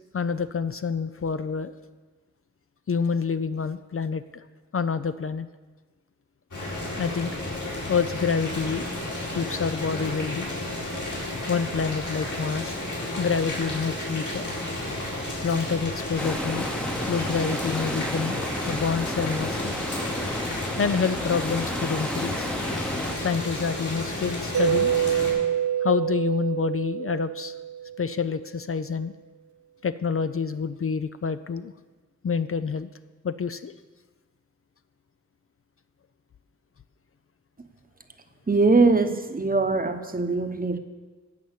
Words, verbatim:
another concern for uh, human living on planet on other planet. I think Earth's gravity keeps our body healthy. One planet like Mars, gravity is much weaker. Long-term exposure to low gravity may weaken advanced cell muscles and health problems could increase. Scientists are you know, still studying how the human body adopts special exercise and technologies would be required to maintain health. What do you say? Yes, you are absolutely